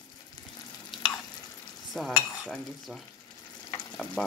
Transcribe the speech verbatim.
sauce and this one.